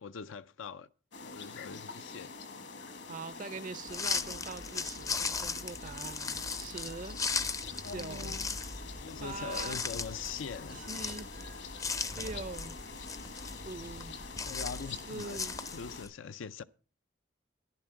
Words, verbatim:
我这猜不到了，我这是线。好，再给你十秒钟倒计时，公布答案。十、九、八、什么线？七、六、五、四。就是想线上。